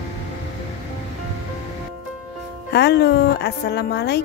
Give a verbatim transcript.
Halo, assalamualaikum.